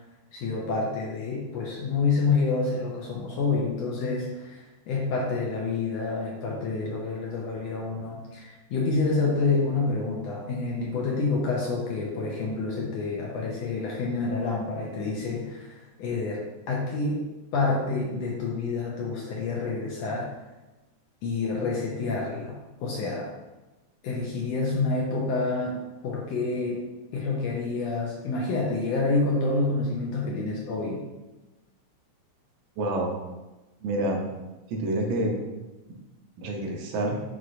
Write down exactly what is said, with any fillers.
sido parte de, pues no hubiésemos llegado a ser lo que somos hoy. Entonces, es parte de la vida, es parte de lo que le toca vivir a uno. Yo quisiera hacerte una pregunta. En el hipotético caso que, por ejemplo, se te aparece la genio de la lámpara y te dice, Eder, ¿a qué parte de tu vida te gustaría regresar y resetearla? O sea, ¿elegirías una época? ¿Por qué? ¿Qué es lo que harías? Imagínate, llegar ahí con todos los conocimientos que tienes hoy. Wow, mira, si tuviera que regresar